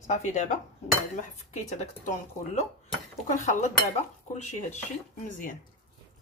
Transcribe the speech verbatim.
صافي. دابا بعد ما فكيت هذاك الطون كله وكنخلط دابا كلشي هادشي مزيان.